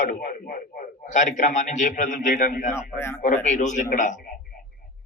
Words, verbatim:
కార్యక్రమాన్ని జయప్రదం చేయడానికి కొరకు ఈ రోజు ఇక్కడ